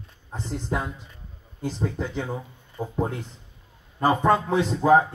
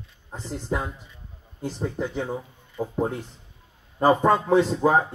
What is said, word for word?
Assistant Inspector General of Police. Now, Frank Mwesigwa